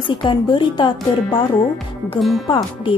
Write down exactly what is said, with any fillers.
Saksikan berita terbaru gempa di